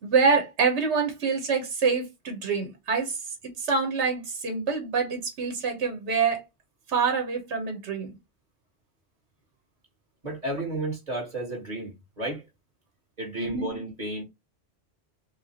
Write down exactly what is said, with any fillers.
where everyone feels like safe to dream. I s- it sounds like simple, but it feels like a way far away from a dream. But every moment starts as a dream, right? A dream born in pain,